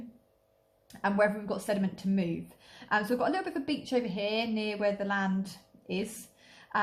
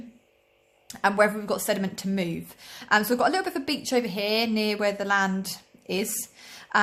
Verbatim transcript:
and wherever we've got sediment to move. Um, so we've got a little bit of a beach over here near where the land is.